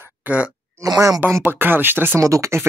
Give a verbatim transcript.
că nu mai am bani pe car și trebuie să mă duc efectiv